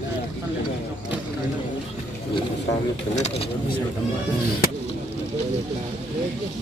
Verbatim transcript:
Está bien,